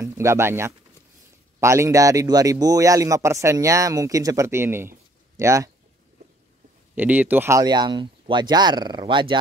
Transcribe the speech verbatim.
nggak banyak. Paling dari dua ribu ya lima persennya mungkin seperti ini ya. Jadi itu hal yang wajar, wajar.